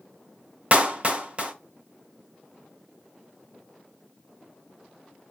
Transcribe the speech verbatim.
(no speech)